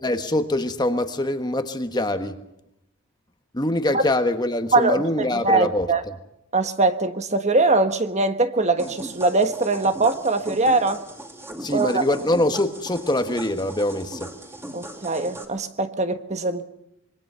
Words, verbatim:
Eh, sotto ci sta un mazzone un mazzo di chiavi. L'unica chiave, quella Qua insomma non c'è lunga, apre la niente. porta. Aspetta, in questa fioriera non c'è niente, è quella che c'è sulla destra nella porta, la fioriera? Sì, O ma devi la- guardare. No, no, so- sotto la fioriera l'abbiamo messa. Ok, aspetta che pesante.